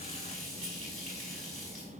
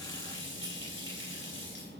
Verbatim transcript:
(no speech)